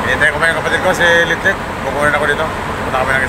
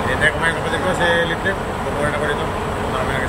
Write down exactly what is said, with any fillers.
Hintay ko may kapatid ko, si Litlit. Kukunin ako dito. Punta kami ng